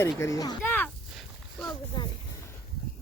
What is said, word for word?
કરીએ.